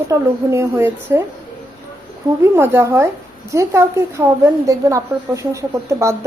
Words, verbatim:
কতটা লোভনীয় হয়েছে, খুবই মজা হয়। যে কাউকে খাওয়াবেন দেখবেন আপনার প্রশংসা করতে বাধ্য।